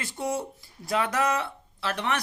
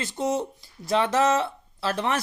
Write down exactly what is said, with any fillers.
इसको ज़्यादा एडवांस